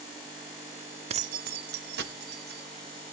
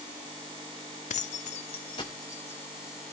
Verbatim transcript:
(no speech)